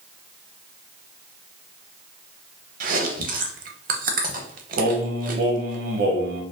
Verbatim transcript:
Boom, boom, boom.